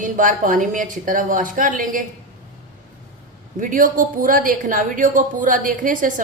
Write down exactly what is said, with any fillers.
तीन बार पानी में अच्छी तरह वॉश कर लेंगे। वीडियो को पूरा देखना, वीडियो को पूरा देखने से